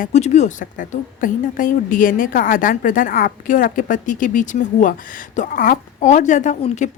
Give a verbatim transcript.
कुछ भी हो सकता है। तो कहीं ना कहीं वो डीएनए का आदान प्रदान आपके और आपके पति के बीच में हुआ, तो आप और ज़्यादा उनके